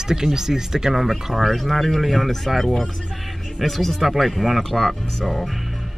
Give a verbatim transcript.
Sticking, you see, sticking on the cars, not really on the sidewalks. And it's supposed to stop like one o'clock, so